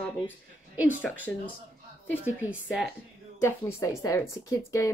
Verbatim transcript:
marbles. Instructions, fifty piece set, definitely states there it's a kids game.